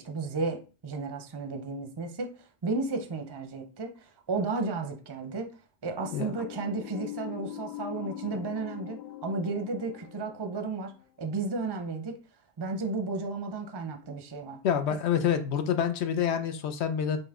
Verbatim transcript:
İşte bu Z jenerasyonu dediğimiz nesil beni seçmeyi tercih etti. O daha cazip geldi. E aslında evet. kendi fiziksel ve ruhsal sağlığın içinde ben önemli ama geride de kültürel kodlarım var. E biz de önemliydik. Bence bu bocalamadan kaynaklı bir şey var. Ya ben evet evet burada bence bir de yani sosyal medya